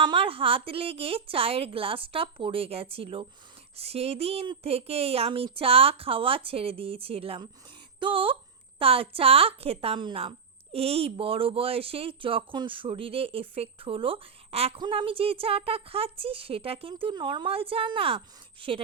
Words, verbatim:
আমার হাত লেগে চায়ের গ্লাসটা পড়ে গেছিল। সেদিন থেকেই আমি চা খাওয়া ছেড়ে দিয়েছিলাম, তো তা চা খেতাম না। এই বড় বয়সে যখন শরীরে এফেক্ট হলো, এখন আমি যে চাটা খাচ্ছি সেটা কিন্তু নর্মাল চা না, সেটা